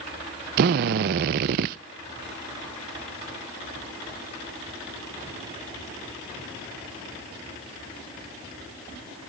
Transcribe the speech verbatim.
(no speech)